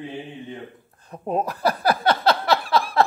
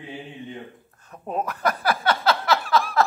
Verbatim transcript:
年一年。哦。